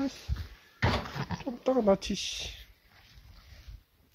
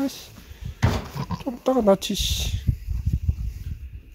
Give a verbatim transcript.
좀 이따가 놔치.